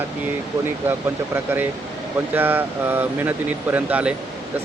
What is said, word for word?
की कोणी कोणत्या प्रकारे कोणत्या मेहनतीने इथपर्यंत आले.